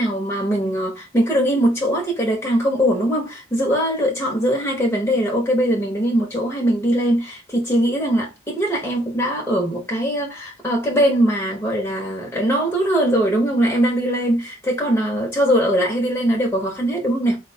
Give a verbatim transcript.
Nào mà mình, ờ, mình cứ đứng im một chỗ á thì cái đấy càng không ổn, đúng không? Giữa lựa chọn giữa hai cái vấn đề là ô kê bây giờ mình đứng im một chỗ hay mình đi lên, thì chị nghĩ rằng là ít nhất là em cũng đã ở một cái, ơ, ờ, cái bên mà, gọi là, ờ, nó tốt hơn rồi, đúng không? Là em đang đi lên. Thế còn, ờ, cho dù là ở lại hay đi lên nó đều có khó khăn hết, đúng không nè?